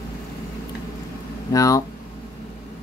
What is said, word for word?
Now,